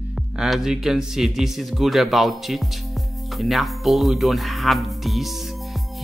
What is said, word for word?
As you can see, this is good about it. In Apple we don't have this.